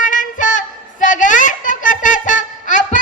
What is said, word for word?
सगळ्यात तो कसा आपण